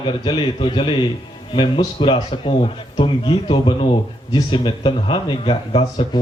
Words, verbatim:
अगर जले तो जले मैं मुस्कुरा सकूं, तुम गीतो बनो जिसे मैं तन्हा में गा, गा सकूं।